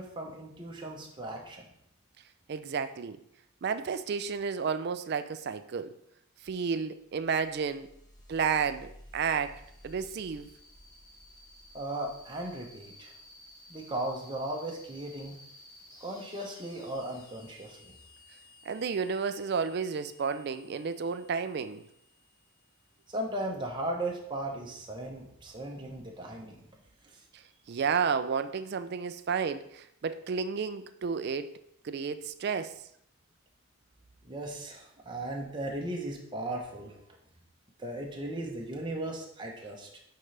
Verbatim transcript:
from intuitions to action. Exactly. Manifestation is almost like a cycle: feel, imagine, plan, act, receive. Uh, and repeat. Because you're always creating consciously or unconsciously. And the universe is always responding in its own timing. Sometimes the hardest part is surren- surrendering the timing. Yeah, wanting something is fine, but clinging to it creates stress. Yes, and the release is powerful. The, it releases the universe I trust.